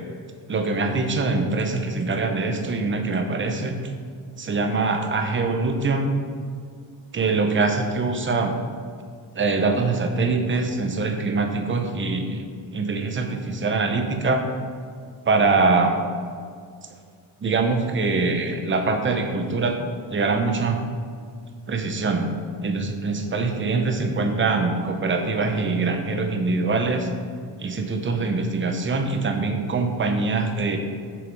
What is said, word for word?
lo que me has dicho de empresas que se encargan de esto, y una que me aparece se llama Agevolution, que lo que hace es que usa eh, datos de satélites, sensores climáticos y inteligencia artificial analítica para, digamos, que la parte de agricultura llegara a mucha precisión. Entre sus principales clientes se encuentran cooperativas y granjeros individuales, institutos de investigación y también compañías de